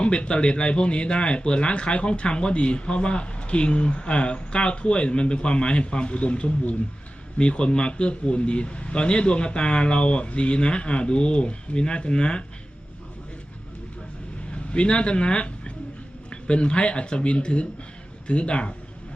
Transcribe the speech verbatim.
เบ็ดเตล็ดอะไรพวกนี้ได้เปิดร้านขายของชำก็ดีเพราะว่าคิงอ่าเก้าถ้วยมันเป็นความหมายแห่งความอุดมสมบูรณ์มีคนมาเกื้อกูลดีตอนนี้ดวงชะตาเราดีนะอ่าดูวินาศนะวินาศนะเป็นไพ่อัศวินถือถือดาบ